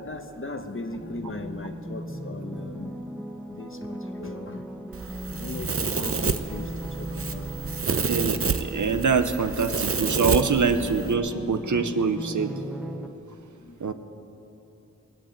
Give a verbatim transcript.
That's that's basically my my thoughts on uh, this particular one. I don't know if you have more things to talk about. Yeah, that's fantastic. So I also like to just buttress what you said.